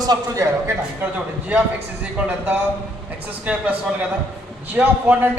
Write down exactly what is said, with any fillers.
Substitute చేయాలి. ఓకేనా? ఇక్కడ చూడండి g of x is equal ఎంత x స్క్వేర్ ప్లస్ వన్ కదా. g ఆఫ్ వన్ అంటే